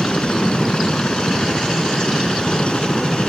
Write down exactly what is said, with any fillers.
(no speech)